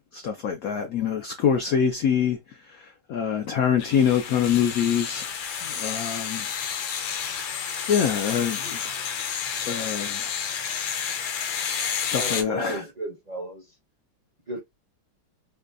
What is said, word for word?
stuff like that. You know, Scorsese, uh, Tarantino kind of movies. Um, yeah, uh, uh, stuff like that. Goodfellas. Good.